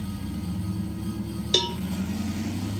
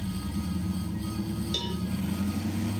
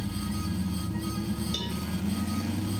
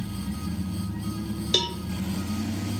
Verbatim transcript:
(no speech)